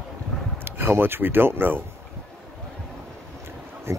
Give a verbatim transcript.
how much we don't know.